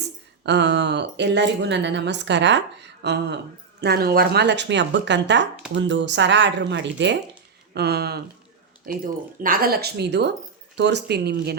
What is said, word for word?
ಎಲ್ಲರಿಗೂ ನನ್ನ ನಮಸ್ಕಾರ. ನಾನು ವರಮಹಾಲಕ್ಷ್ಮಿ ಹಬ್ಬಕ್ಕಂತ ಒಂದು ಸರ ಆರ್ಡ್ರ್ ಮಾಡಿದ್ದೆ. ಇದು ನಾಗಲಕ್ಷ್ಮಿದು ತೋರಿಸ್ತೀನಿ ನಿಮಗೆ.